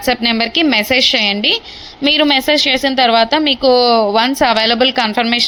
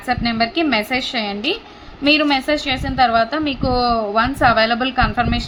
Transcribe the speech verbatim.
WhatsApp నెంబర్కి message చేయండి. మీరు మెసేజ్ చేసిన తర్వాత మీకు వన్స్ అవైలబుల్ కన్ఫర్మేషన్